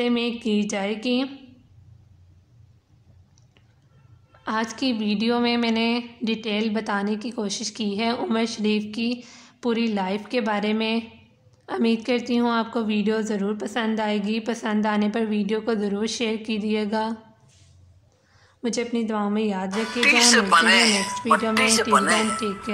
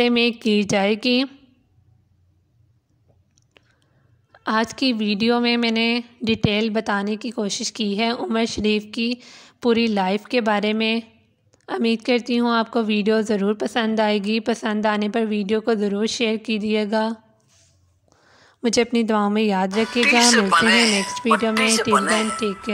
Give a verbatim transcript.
में की जाएगी। आज की वीडियो में मैंने डिटेल बताने की कोशिश की है उमर शरीफ की पूरी लाइफ के बारे में। उम्मीद करती हूँ आपको वीडियो ज़रूर पसंद आएगी। पसंद आने पर वीडियो को ज़रूर शेयर कीजिएगा। मुझे अपनी दुआओं में याद रखिएगा। मिलते हैं नेक्स्ट वीडियो में। Till then take care.